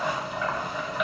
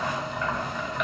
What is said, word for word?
(no speech)